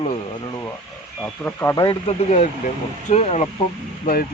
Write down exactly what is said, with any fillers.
അതിനോട് അത്ര കട എടുത്തിട്ട് കാര്യമില്ല, കുറച്ച് എളുപ്പം ഇതായിട്ട്